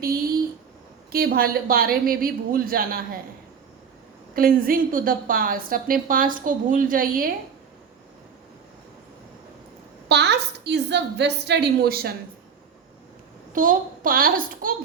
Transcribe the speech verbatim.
T के बारे में भी भूल जाना है। क्लिंजिंग टू द पास्ट, अपने पास्ट को भूल जाइए। Past is a wasted emotion, तो पास्ट को